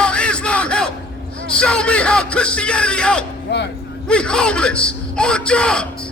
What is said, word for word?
How Islam help? Show me how Christianity help. Right. We homeless, on drugs,